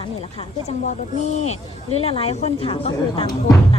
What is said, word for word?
นี่แหละค่ะคือจังบอรถเมล์หรือหลายๆคนค่ะก็คือต่างคน